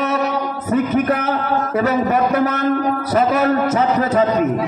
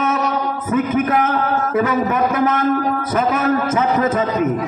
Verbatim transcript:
শিক্ষিকা এবং বর্তমান সকল ছাত্রছাত্রী।